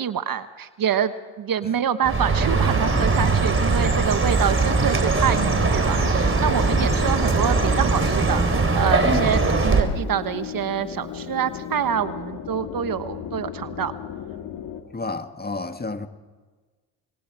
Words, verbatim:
一碗，也也没有办法去把它喝下去，因为这个味道真的是太浓郁了。那我们也吃了很多比较好吃的，呃，一些北京的地道的一些小吃啊、菜啊，我们都都有都有尝到。是吧？哦，像是